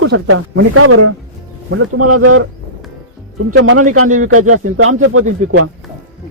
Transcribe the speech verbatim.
करू शकता. म्हणजे का बरं म्हटलं, तुम्हाला जर तुमच्या मनाने कांदे विकायचे असतील तर आमच्या पद्धतीने पिकवा.